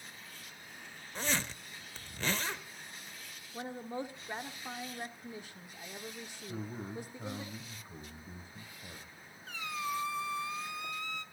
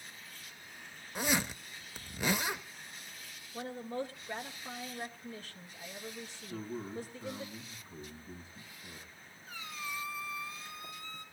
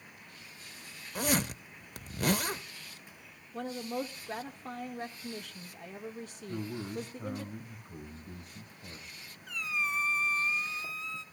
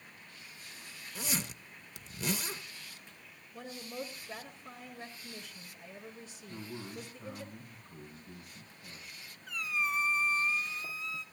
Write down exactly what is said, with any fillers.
One of the most gratifying recognitions I ever received was the invitation.